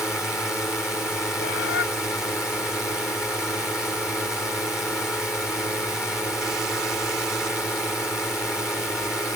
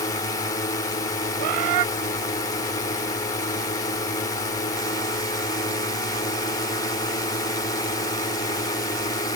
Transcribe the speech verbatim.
(no speech)